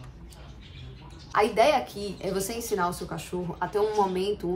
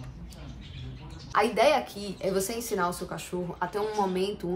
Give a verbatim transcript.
A ideia aqui é você ensinar o seu cachorro a ter um momento